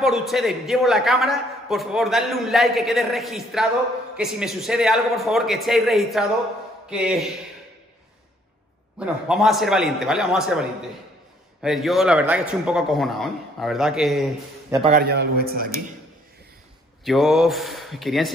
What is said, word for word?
por ustedes, llevo la cámara, por favor, dadle un like, que quede registrado, que si me sucede algo, por favor, que estéis registrados, que... Bueno, vamos a ser valientes, ¿vale? Vamos a ser valientes. A ver, yo la verdad que estoy un poco acojonado, ¿eh? La verdad que... Voy a apagar ya la luz esta de aquí. Yo quería enseñar...